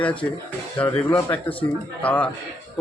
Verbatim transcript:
আছে যারা regular practising তারা